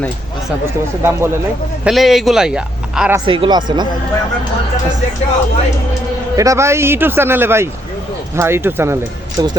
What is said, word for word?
নাই আচ্ছা বুঝতে পারছি দাম বলে নাই তাহলে এইগুলাই আর আছে এইগুলো আছে না এটা ভাই ইউটিউব চ্যানেলে ভাই হ্যাঁ ইউটিউব চ্যানেলে তো